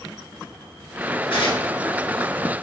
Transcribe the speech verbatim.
(no speech)